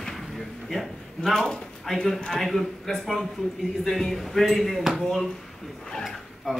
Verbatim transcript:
Yeah. Now I could I could respond to is there any query in the whole? Uh,